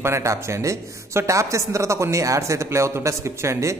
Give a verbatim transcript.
పైన ట్యాప్ చేయండి. So tap చేసిన తర్వాత కొన్ని యాడ్స్ అయితే ప్లే అవుతుంటే స్కిప్ చేయండి.